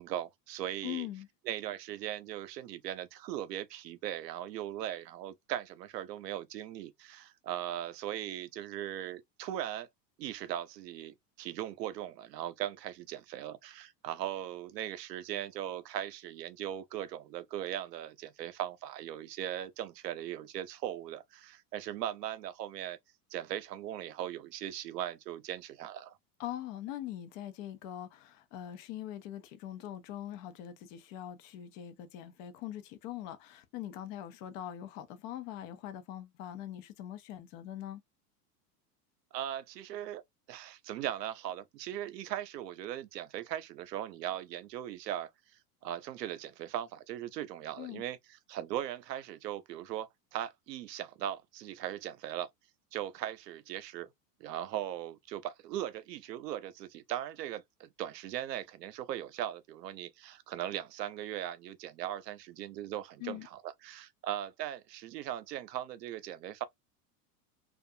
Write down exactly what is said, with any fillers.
够，所以嗯。那段时间就身体变得特别疲惫，然后又累，然后干什么事儿都没有精力。呃，所以就是突然意识到自己体重过重了，然后刚开始减肥了，然后那个时间就开始研究各种的各样的减肥方法，有一些正确的，也有一些错误的。但是慢慢的后面减肥成功了以后，有一些习惯就坚持下来了。哦，那你在这个，呃，是因为这个体重骤增，然后觉得自己需要去这个减肥控制体重了。那你刚才有说到有好的方法，有坏的方法，那你是怎么选择的呢？呃，其实怎么讲呢？好的，其实一开始我觉得减肥开始的时候，你要研究一下儿啊、正确的减肥方法，这是最重要的。因嗯。为很多人开始就比如说他一想到自己开始减肥了，就开始节食，然后就把饿着一直饿着自己。当然这个呃短时间内肯定是会有效的，比如说你可能两三个月啊，你就减掉二三十斤，这都很正嗯。常的。呃，但实际上健康的这个减肥方